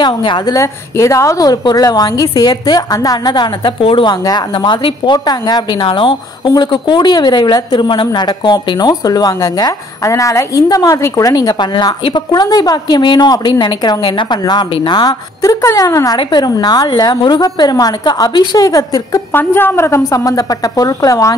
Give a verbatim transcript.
அவங்க அதில் ஏதாவது ஒரு பொருளை வாங்கி சேர்த்து அந்த அன்னதானத்தை போடுவாங்க. அந்த மாதிரி போட்டாங்க அப்படின்னாலும் உங்களுக்கு கூடிய விரைவில் திருமணம் நடக்கும் அப்படின்னும் சொல்லுவாங்கங்க. அதனால இந்த மாதிரி கூட நீங்க பண்ணலாம். இப்ப குழந்தை பாக்கியம் வேணும் அப்படின்னு நினைக்கிறவங்க என்ன பண்ணலாம் அப்படின்னா, திருக்கல்யாணம் நடைபெறும் நாள்ல முருகப்பெருமானுக்கு அபிஷேகத்திற்கு பஞ்சாமிரதம் சம்பந்தப்பட்ட பொருட்களை வாங்கி